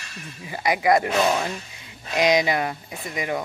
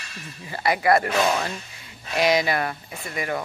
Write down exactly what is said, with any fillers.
I got it on, and uh, it's a little